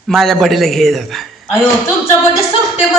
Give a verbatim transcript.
माझ्या बर्थडेला घे दादा. अयो तुमचा बर्थडे सप्टेंबर